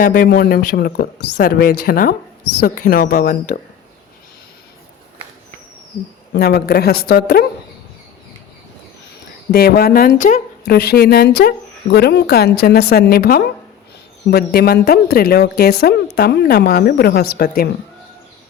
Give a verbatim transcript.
యాభై మూడు నిమిషములకు సర్వే జన సుఖినో భవంతు. నవగ్రహ స్తోత్రం. దేవానాంచ ఋషీనాంచ గురుం కాంచన సన్నిభం బుద్ధిమంతం త్రిలోకేశం తం నమామి బృహస్పతిం.